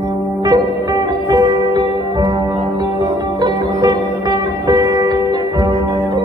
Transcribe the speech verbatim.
(no speech)